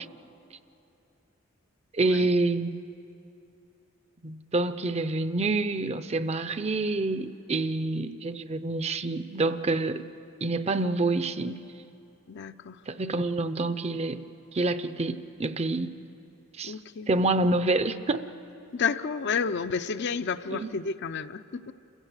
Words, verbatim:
Et donc, il est venu, on s'est mariés et j'ai dû venir ici. Donc, euh, il n'est pas nouveau ici. D'accord. Ça fait quand même longtemps qu'il est, qu'il a quitté le pays. Ok. C'est moi la nouvelle. D'accord, ouais, ouais, bon, ben c'est bien, il va pouvoir Oui. t'aider quand même.